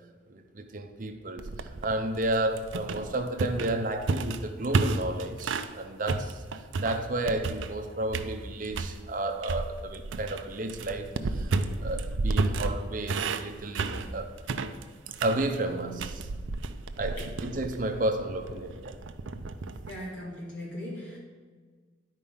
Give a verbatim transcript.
with, within peoples, and they are uh, most of the time they are lacking with the global knowledge, and that's that's why I think most probably village uh, uh, the vil- kind of village life uh, being always little uh, away from us. I think it's, it's my personal opinion. Yeah. Yeah, I completely agree.